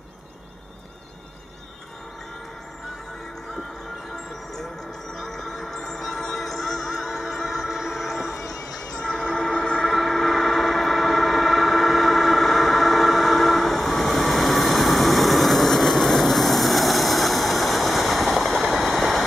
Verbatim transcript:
(no speech)